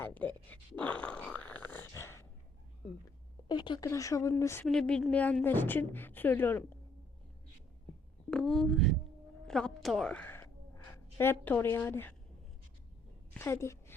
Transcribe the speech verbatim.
Evet arkadaşlar, bunun ismini bilmeyenler için söylüyorum. Bu Raptor. Raptor yani. Hadi.